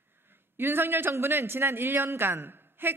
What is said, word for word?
윤석열 정부는 지난 일 년간 핵